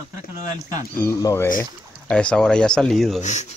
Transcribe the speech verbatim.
Creo que lo ve al instante. Lo ve. A esa hora ya ha salido. ¿eh?